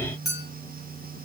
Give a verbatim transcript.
(no speech)